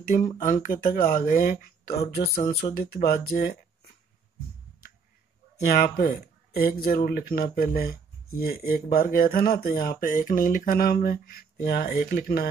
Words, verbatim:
अंतिम अंक तक आ गए। तो अब जो संशोधित भाज्य यहाँ पे एक जरूर लिखना, पहले ये एक बार गया था ना, तो यहाँ पे एक नहीं लिखा ना हमें, तो यहाँ एक लिखना है।